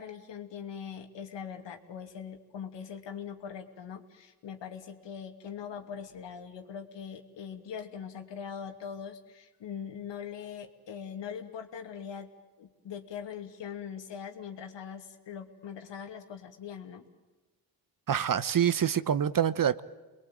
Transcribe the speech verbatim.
religión tiene es la verdad o es el como que es el camino correcto, ¿no? Me parece que que no va por ese lado. Yo creo que, eh, Dios, que nos ha creado a todos, n no le, eh, no le importa en realidad de qué religión seas mientras hagas lo mientras hagas las cosas bien, ¿no? Ajá, sí, sí, sí, completamente de acuerdo.